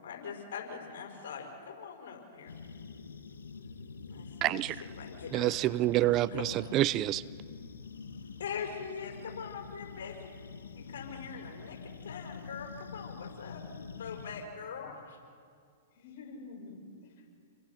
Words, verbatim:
I just, I just, I saw you. Come on up here. Thank you. Yeah, let's see if we can get her up. I said, there she is. There she is. Come on up here, Bessie. You coming here in the nick of time, girl. Come on, what's up? Throwback girl.